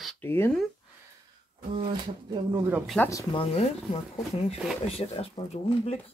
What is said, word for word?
stehen. Äh, ich habe ja nur wieder Platzmangel. Mal gucken, ich will euch jetzt erstmal so einen Blick